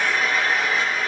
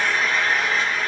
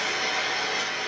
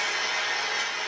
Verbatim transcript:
(no speech)